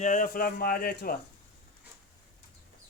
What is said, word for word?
lira falan maliyeti var.